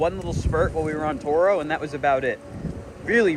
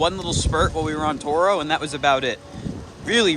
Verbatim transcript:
One little spurt while we were on Toro, and that was about it. Really